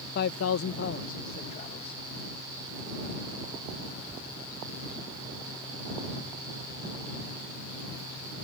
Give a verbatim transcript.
five thousand pounds this thing travels.